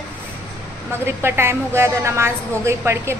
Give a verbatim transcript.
मगरिब का टाइम हो गया तो नमाज हो गई पढ़ के